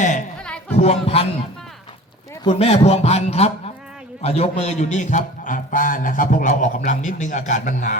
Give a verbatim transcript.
พวงพันธ์คุณแม่พวงพันธ์ครับยกมืออยู่นี่ครับป้านะครับพวกเราออกกำลังนิดนึงอากาศมันหนาว